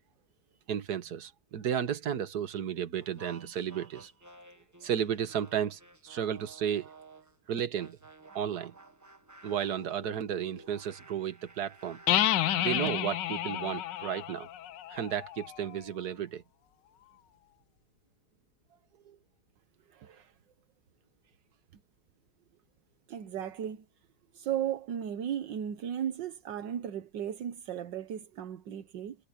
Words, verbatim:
Influencers. They understand the social media better than the celebrities. Celebrities sometimes struggle to stay relevant online, while on the other hand, the influencers grow with the platform. They know what people want right now, and that keeps them visible every day. Exactly. So maybe influences aren't replacing celebrities completely.